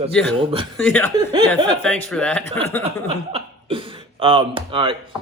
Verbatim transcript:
That's yeah. cool. But yeah, yeah th- thanks for that. um, all right.